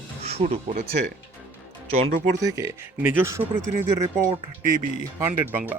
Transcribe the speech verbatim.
শুরু করেছে। চন্দ্রপুর থেকে নিজস্ব প্রতিনিধির রিপোর্ট, টিভি হান্ড্রেড বাংলা।